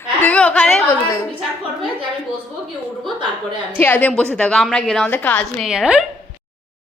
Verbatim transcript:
তুমি ওখানেই বসে থাকো, বিচার করবে যে আমি বসবো কি উঠবো, তারপরে আমি ঠিক আছে তুমি বসে থাকো, আমরা গেলাম, আমাদের কাজ নেই আর।